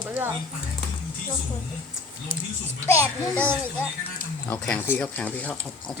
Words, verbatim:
ไม่ได้แปดเหมือนเดิมอีกแล้วเอาแข่งพี่ครับแข่งพี่ครับเอา